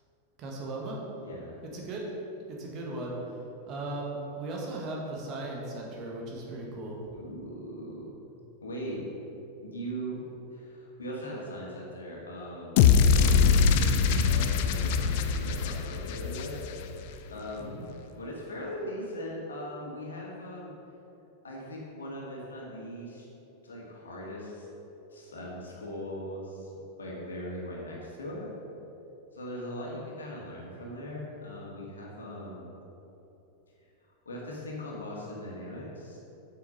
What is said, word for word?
Casa Loma? Yeah. It's a good it's a good one. Um, we also have the Science Center, which is pretty cool. Wait, you we also have a science center. Um, um, what is fairly decent. Um, we have um, I think one of, if not the sh- like hardest STEM schools, like literally right next to it. So there's a lot you can kind of learn from there. Um, we have um, we have this thing called Boston Dynamics.